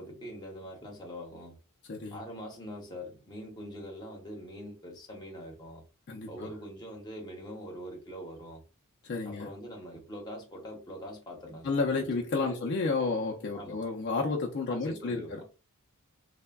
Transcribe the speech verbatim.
அதுக்கு இந்த இந்த மாரிலாம் செலவாகும். சரி. ஆறு மாசம் தான் சார். மீன் குஞ்சுகள்லாம் வந்து மீன் பெருசா மீன் ஆயிரும். கண்டிப்பா. ஒவ்வொரு குஞ்சும் வந்து மினிமம் ஒரு 1 கிலோ வரும். சரிங்க. அப்புறம் வந்து நம்ம இவ்ளோ காசு போட்டா, இவ்ளோ காசு பார்த்துரலாம் நல்ல சார் விலைக்கு அப்படின்னு சொல்லிட்டு விக்கலாம்ன்னு சொல்லி ஓ ஓகே, ஓகே. ஆமா. உங்க ஆர்வத்த தூண்டுற ஆ மாரி சொல்லியிருக்காரு. சொல்லியிருக்கிறோம்.